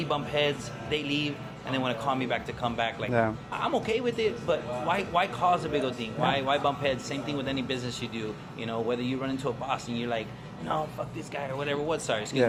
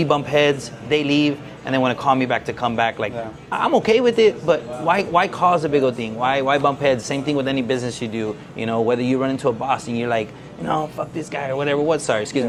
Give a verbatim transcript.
bump heads, they leave, and they want to call me back to come back. Like, yeah. I'm okay with it, but why why cause a big old thing? Why why bump heads? Same thing with any business you do. You know, whether you run into a boss and you're like, no, fuck this guy or whatever. What? Sorry, excuse yeah. me.